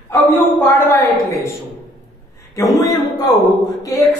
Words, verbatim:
અવયવ પાડવા એટલે શું કે હું એમ કહું કે એક